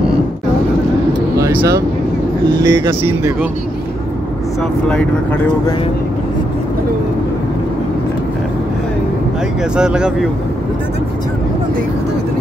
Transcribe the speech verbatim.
भाई साहब ले का सीन देखो, सब फ्लाइट में खड़े हो गए हैं। भाई कैसा लगा व्यू?